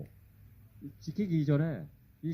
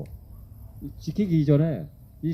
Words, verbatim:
지키기 이전에